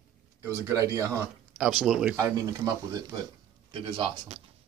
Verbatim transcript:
It was a good idea, huh? Absolutely. I didn't even come up with it, but it is awesome.